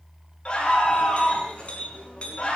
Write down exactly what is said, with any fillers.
(no speech)